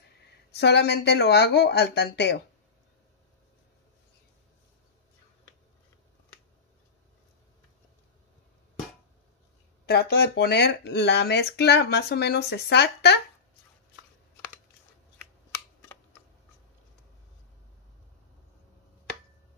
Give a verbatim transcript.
Solamente lo hago al tanteo. Trato de poner la mezcla más o menos exacta.